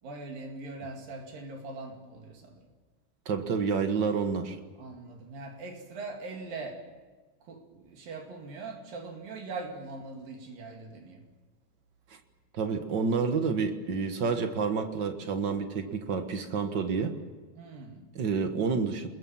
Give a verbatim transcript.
Violin, violensel, cello falan oluyor sanırım. Tabii tabii yaylılar onlar. Anladım. Yani ekstra elle şey yapılmıyor, çalınmıyor, yay kullanıldığı için yaylı deniyor. Tabii onlarda da bir sadece parmakla çalınan bir teknik var, piskanto diye. Hmm. Ee, onun dışında